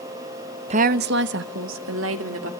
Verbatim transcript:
Pare and slice apples and lay them in a bucket.